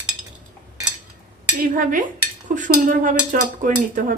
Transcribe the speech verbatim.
এইভাবে খুব সুন্দরভাবে চপ করে নিতে হবে।